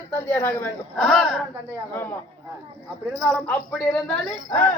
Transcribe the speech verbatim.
தந்தையாக வேண்டும். அப்படி இருந்தாலும் அப்படி இருந்தாலும்